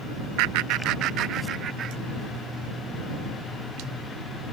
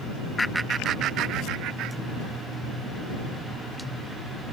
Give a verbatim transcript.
(no speech)